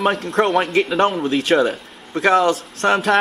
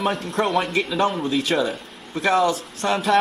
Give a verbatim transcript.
Monkey and crow ain't getting it on with each other, because sometimes